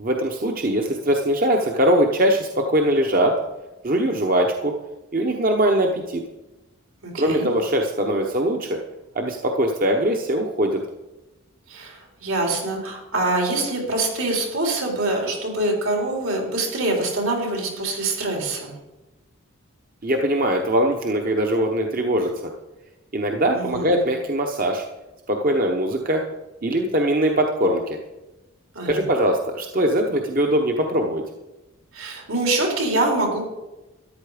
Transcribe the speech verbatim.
В этом случае, если стресс снижается, коровы чаще спокойно лежат, жуют жвачку, и у них нормальный аппетит. Кроме Окей. того, шерсть становится лучше, а беспокойство и агрессия уходят. Ясно. А есть ли простые способы, чтобы коровы быстрее восстанавливались после стресса? Я понимаю, это волнительно, когда животные тревожатся. Иногда Мгм. помогает мягкий массаж, спокойная музыка или витаминные подкормки. Скажи, Ага. пожалуйста, что из этого тебе удобнее попробовать? Ну, щетки я могу